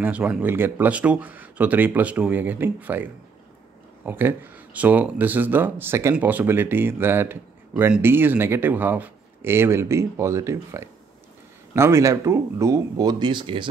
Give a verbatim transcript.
minus one, we'll get plus two. So three plus two, we are getting five. Okay. So this is the second possibility, that when D is negative half, A will be positive five. Now we'll have to do both these cases.